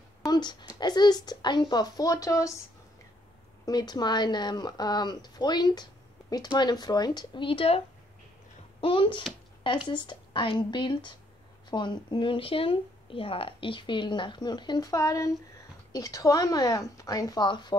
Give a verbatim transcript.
Und es ist ein paar Fotos mit meinem ähm, Freund, mit meinem Freund wieder. Und es ist ein Bild von München. Ja, ich will nach München fahren. Ich träume einfach von